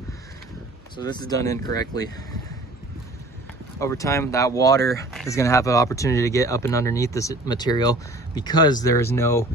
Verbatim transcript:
So this is done incorrectly. Over time, that water is gonna have an opportunity to get up and underneath this material because there is no